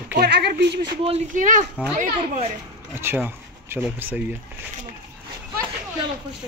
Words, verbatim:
okay. और अगर बीच में से बॉल निकली ना हाँ? एक और बार है। अच्छा चलो फिर सही है। चलो खुश